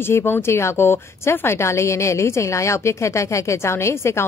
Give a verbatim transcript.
ရေပုံးကျေးရွာကိုဂျက်ဖိုက်တာလေယာဉ်နဲ့လေးကြိမ်လာရောက်ပစ်ခတ်တိုက်ခိုက်ခဲ့ကြောင်းနဲ့စစ်ကောင်